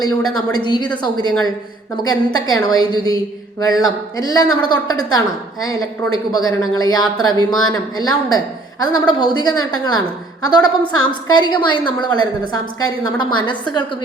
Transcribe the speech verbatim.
ിലൂടെ നമ്മുടെ ജീവിത സൗകര്യങ്ങൾ നമുക്ക് എന്തൊക്കെയാണ്, വൈദ്യുതി, വെള്ളം എല്ലാം നമ്മുടെ തൊട്ടടുത്താണ്. ഇലക്ട്രോണിക് ഉപകരണങ്ങൾ, യാത്ര, വിമാനം എല്ലാം ഉണ്ട്. അത് നമ്മുടെ ഭൗതിക നേട്ടങ്ങളാണ്. അതോടൊപ്പം സാംസ്കാരികമായും നമ്മൾ വളരുന്നുണ്ട്. സാംസ്കാരിക നമ്മുടെ മനസ്സുകൾക്ക്